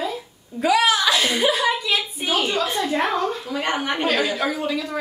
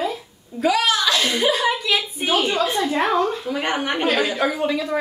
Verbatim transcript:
Girl, I can't see. Don't do it upside down. Oh my god, I'm not gonna Wait, do it. Are, are you holding it the right